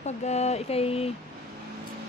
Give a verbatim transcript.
Pag uh, ikay